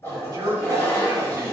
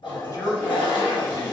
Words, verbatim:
Jerk